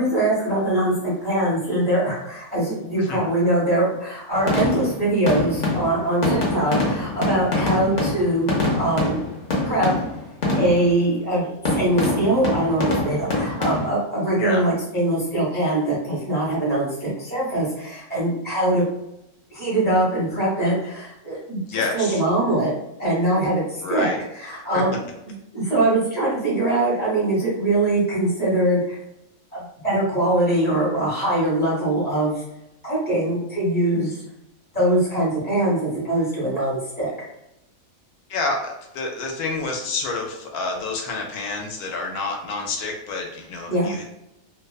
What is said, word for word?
Ask about the non-stick pans, and there, as you probably know, there are endless videos on, on TikTok about how to um, prep a, a stainless steel, I don't know if it's made of, a, a regular like stainless steel pan that does not have a non-stick surface, and how to heat it up and prep it, yes. Just like an omelet, and not have it stick. Right. Um, so I was trying to figure out, I mean, is it really considered better quality or a higher level of cooking to use those kinds of pans as opposed to a non-stick? Yeah, the the thing with sort of uh, those kind of pans that are not non-stick, but you know, yeah. you